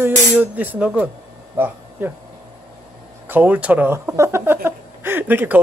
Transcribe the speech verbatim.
요, 요, this no good. 나. 야. 거울처럼. 이렇게 거